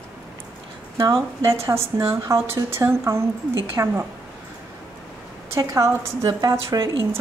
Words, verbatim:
Now let us learn how to turn on the camera. Take out the battery in the